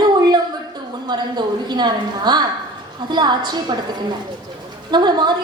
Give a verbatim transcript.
உள்ளம் விட்டு உன் மறந்து ஒழுகினாருன்னா அதுல ஆச்சரியப்படுறதுக்கு இல்லை. நம்மள மாதிரி